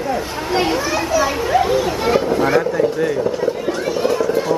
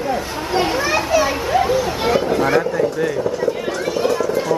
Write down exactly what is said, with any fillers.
Ada tempe.